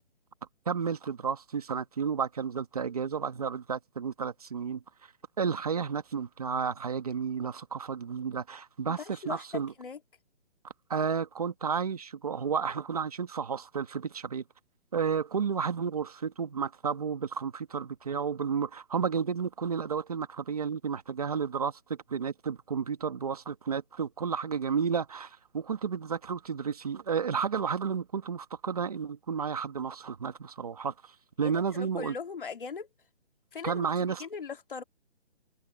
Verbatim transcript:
كملت دراستي سنتين وبعد كده نزلت اجازه وبعد كده رجعت تاني ثلاث سنين. الحياه هناك ممتعه، حياه جميله، ثقافه جديده. انت بس عايش في نفس ال... لوحدك هناك؟ آه كنت عايش جو... هو احنا كنا عايشين في هوستل في بيت شباب. آه كل واحد له غرفته بمكتبه بالكمبيوتر بتاعه بالم... هم جايبين لك كل الادوات المكتبيه اللي انت محتاجاها لدراستك، بنت بكمبيوتر بوصله نت وكل حاجه جميله. وكنت بتذاكري وتدرسي. آه الحاجه الوحيده اللي كنت مفتقدها ان يكون معايا حد مصري هناك بصراحه، ايه لان ده، انا زي كانوا ما قلت كلهم اجانب؟ فين كان معايا ناس. المصريين اللي اختاروك؟